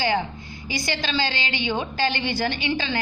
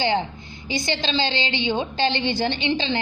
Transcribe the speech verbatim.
गया। इसी तरह में रेडियो, टेलीविज़न, इंटरनेट